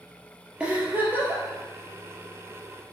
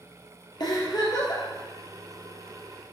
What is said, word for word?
(no speech)